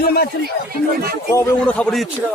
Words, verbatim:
Problem support দিচ্ছি না।